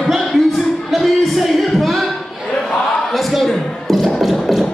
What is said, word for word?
Rap music. Let me hear you say hip hop. Hip hop. Let's go then.